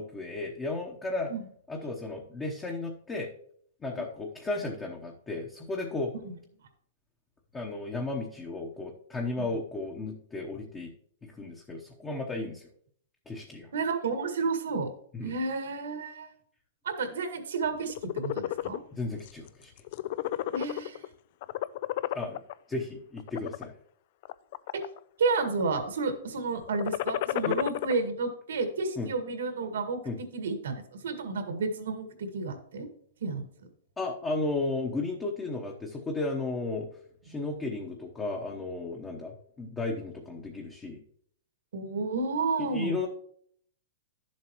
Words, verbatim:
奥へ、八尾から、うん、あとはその列車に乗って、なんかこう機関車みたいなのがあって、そこでこう、うん、あの山道をこう谷間をこう縫って降りていくんですけど、そこがまたいいんですよ、景色が。それが面白そう。うん、へえ。あと全然違う景色ってことですか？全然違う景色。えー、あ、ぜひ行ってください。え、ケアンズはそれそのあれですか？そのロープウェイに乗って景色を見るのが目的で行ったんですか？うん、それともなんか別の目的があって、ケアンズ。あ、あのグリーン島っていうのがあって、そこであのシュノーケリングとか、あのなんだダイビングとかもできるし、おい、いろん